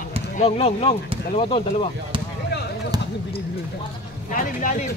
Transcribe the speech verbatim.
Long, long, long. Dalawa doon, dalawa. Bilalim, bilalim.